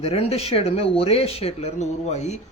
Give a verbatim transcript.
இந்த ரெண்டு ஷேடுமே ஒரே ஷேட்லேருந்து உருவாகி